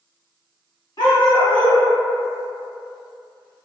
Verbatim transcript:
(no speech)